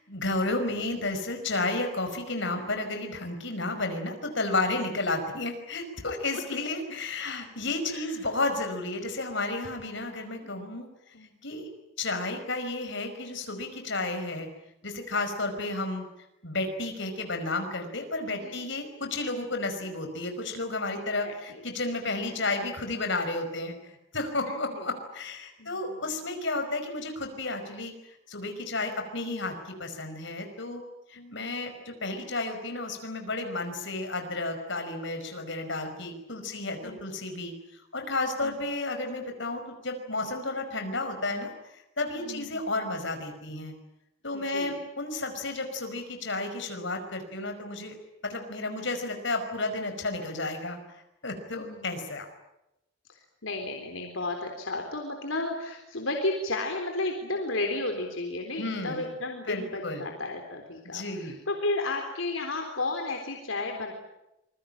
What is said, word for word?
घरों में दरअसल चाय या कॉफ़ी के नाम पर अगर ये ढंग की ना बने ना तो तलवारें निकल आती हैं। तो इसलिए ये चीज़ बहुत ज़रूरी है। जैसे हमारे यहाँ भी ना अगर मैं कहूँ कि चाय का ये है कि जो सुबह की चाय है, जिसे ख़ास तौर पे हम बेड टी कह के बदनाम करते हैं, पर बेड टी ये कुछ ही लोगों को नसीब होती है। कुछ लोग हमारी तरह किचन में पहली चाय भी खुद ही बना रहे होते हैं। तो तो उसमें क्या होता है कि मुझे खुद भी एक्चुअली सुबह की चाय अपने ही हाथ की पसंद है, तो मैं जो पहली चाय होती है ना, उसमें मैं बड़े मन से अदरक, काली मिर्च वगैरह डाल के तुलसी है तो तुलसी भी और ख़ास तौर पे अगर मैं बताऊँ तो जब मौसम थोड़ा ठंडा होता है ना, तब ये चीज़ें और मज़ा देती हैं। तो मैं उन सब से जब सुबह की चाय की शुरुआत करती हूँ ना, तो मुझे मतलब मेरा मुझे ऐसा लगता है अब पूरा दिन अच्छा निकल जाएगा। तो ऐसा। नहीं, नहीं, नहीं, बहुत अच्छा। तो मतलब सुबह की चाय मतलब एकदम रेडी होनी चाहिए, नहीं? तब हुँ, एकदम दिन बन बिल्कुल। जाता है सभी का। जी। तो फिर आपके यहाँ कौन ऐसी चाय बन